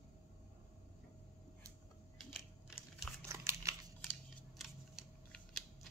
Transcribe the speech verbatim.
(no speech)